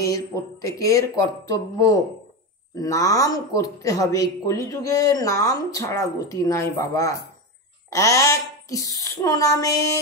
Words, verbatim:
প্রত্যেকের কর্তব্য নাম করতে হবে। কলিযুগে নাম ছাড়া গতি নাই বাবা। এক কৃষ্ণ নামে